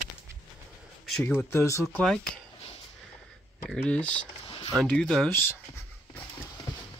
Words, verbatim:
Show you what those look like. There it is. Undo those.